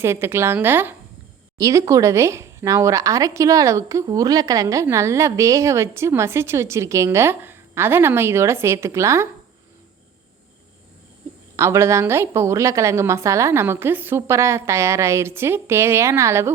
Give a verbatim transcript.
சேர்த்துக்கலாங்க. இது கூடவே நான் ஒரு அரை கிலோ அளவுக்கு உருளைக்கிழங்க நல்லா வேக வச்சு மசிச்சு வச்சுருக்கேங்க. அதை நம்ம இதோட சேர்த்துக்கலாம். அவ்வளோதாங்க. இப்போ உருளைக்கிழங்கு மசாலா நமக்கு சூப்பராக தயாராகிருச்சு. தேவையான அளவு